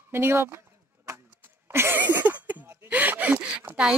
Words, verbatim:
मैंने कहा टाइम